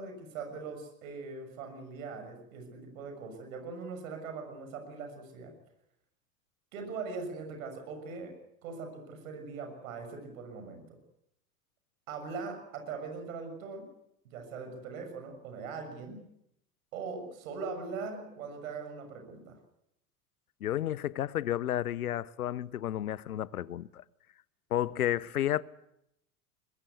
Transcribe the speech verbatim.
quizás de los eh, familiares y este tipo de cosas, ya cuando uno se le acaba como esa pila social, ¿qué tú harías en este caso? ¿O qué cosa tú preferirías para ese tipo de momentos? Hablar a través de un traductor, ya sea de tu teléfono o de alguien, o solo hablar cuando te hagan una pregunta. Yo en ese caso yo hablaría solamente cuando me hacen una pregunta. Porque fíjate,